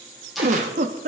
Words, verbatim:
(no speech)